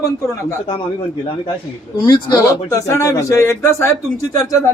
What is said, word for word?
बंद करू नका. काम आम्ही बंद केलं, आम्ही काय सांगितलं? तुम्हीच केलं. तसा नाही विषय. एकदा साहेब तुमची चर्चा झाली.